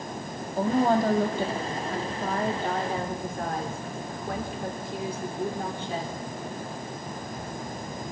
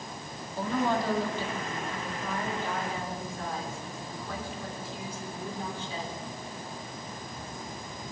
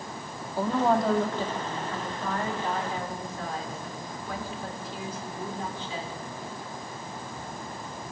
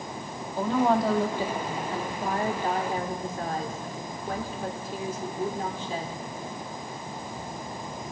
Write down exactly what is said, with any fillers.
Onawandah looked at him, and the fire died out of his eyes, quenched by the tears he would not shed.